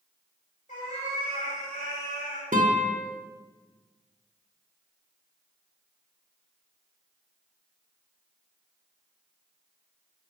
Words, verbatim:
(no speech)